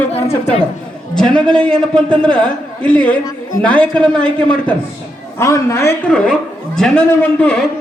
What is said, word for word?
Concept ಅದ. ಜನಗಳೇ ಏನಪ್ಪಾ ಅಂತಂದ್ರ ಇಲ್ಲಿ ನಾಯಕರನ್ನ ಆಯ್ಕೆ ಮಾಡ್ತಾರೆ. ಆ ನಾಯಕರು ಜನರ ಒಂದು